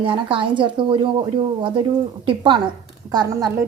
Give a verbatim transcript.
ഞാൻ ആ കായം ചേർത്ത് ഒരു ഒരു അതൊരു ടിപ്പാണ്. കാരണം നല്ലൊരു